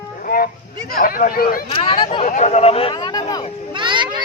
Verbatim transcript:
আপনাকে শুভেচ্ছা জানাবেন।